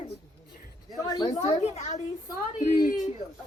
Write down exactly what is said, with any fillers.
Sorry, walking, Ali. Sorry.